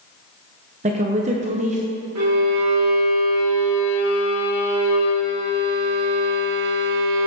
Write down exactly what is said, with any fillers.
like a withered leaf.